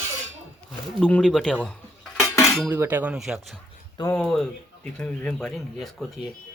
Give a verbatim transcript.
ડુંગળી બટાકો ડુંગળી બટાકાનું શાક છે તો ટિફિન વિફિન ભરીને લેસકોથી